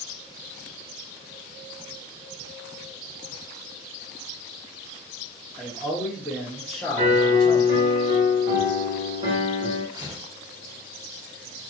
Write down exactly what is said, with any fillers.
I've always been shy on the tone.